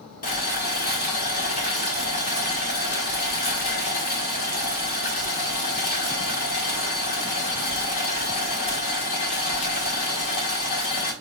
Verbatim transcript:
(no speech)